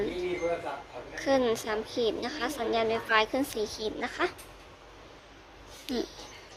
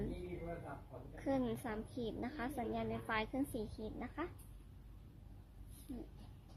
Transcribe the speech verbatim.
ขึ้นสามขีดนะคะสัญญาณ Wi-Fi ขึ้นสี่ขีดนะคะนี่